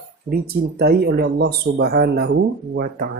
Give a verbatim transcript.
dicintai oleh Allah Subhanahu wa ta'ala.